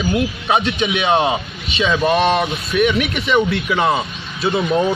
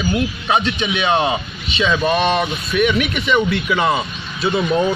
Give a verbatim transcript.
मूंह कज चलिया शहबाज फेर नहीं किसे उड़ीकना जदों मौत